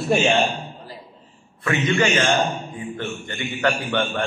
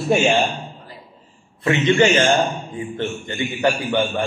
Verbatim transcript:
juga ya, free juga ya, gitu. Jadi kita timbal balik.